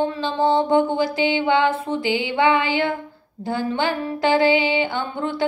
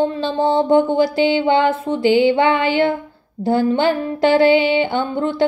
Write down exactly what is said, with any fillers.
ओम नमो भगवते वासुदेवाय धन्वन्तरे अमृत